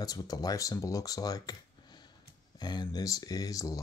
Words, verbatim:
That's what the life symbol looks like. And this is life.